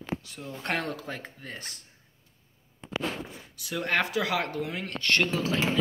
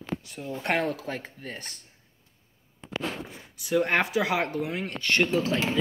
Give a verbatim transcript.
So it'll kind of look like this. So after hot gluing, it should look like this.